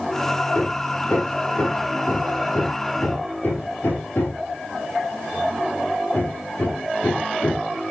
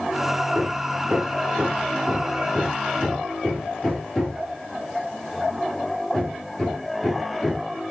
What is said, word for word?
(no speech)